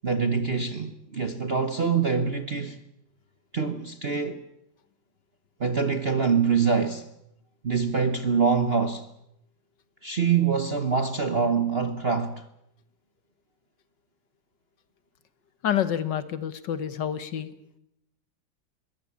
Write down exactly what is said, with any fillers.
the dedication, yes, but also the ability to stay methodical and precise despite long hours. She was a master on her craft. Another remarkable story is how she